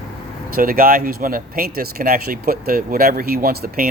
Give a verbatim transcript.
So the guy who's going to paint this can actually put the whatever he wants to paint